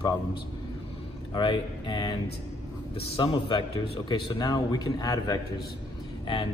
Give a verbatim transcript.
problems. All right, and the sum of vectors. Okay, so now we can add vectors, and